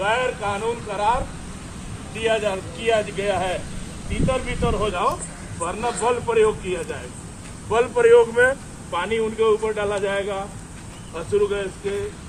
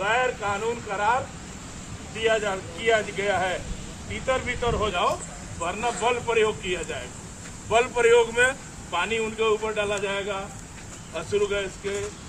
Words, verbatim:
गैर कानून करार दिया जा किया गया है। तीतर बीतर हो जाओ वरना बल प्रयोग किया जाएगा। बल प्रयोग में पानी उनके ऊपर डाला जाएगा, अश्रु गैस के